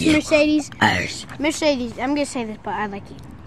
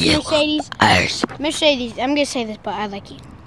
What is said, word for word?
Mercedes. Mercedes, I'm gonna say this, but I like you.